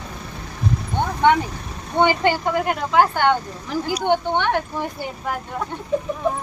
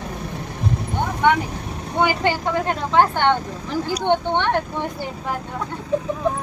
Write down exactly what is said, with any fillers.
ઓ મામી કોઈ ફેર ખબર કાઢવા પાછા આવજો મને કીધું હતું આવે કોઈ સેટ પાછો